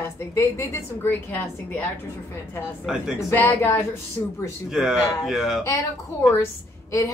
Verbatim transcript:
They they did some great casting. The actors are fantastic. I think the so. bad guys are super super yeah, bad. Yeah. And of course.